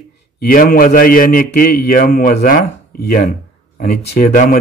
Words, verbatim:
M वजा N एके M वजा यन आणि छेदामध्ये